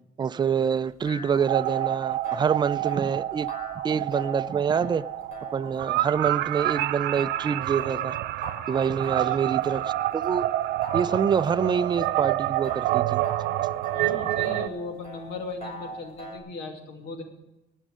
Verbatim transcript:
और फिर ट्रीट वगैरह देना हर मंथ में एक एक बंदा, तुम्हें याद है अपन हर मंथ में एक बंदा एक ट्रीट देता था कि भाई नहीं आज मेरी तरफ से, तो वो ये समझो हर महीने एक पार्टी हुआ करती थी। सही है, वो अपन नंबर बाय नंबर चलते थे कि आज तुमको